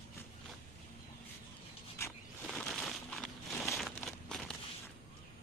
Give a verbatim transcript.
(no speech)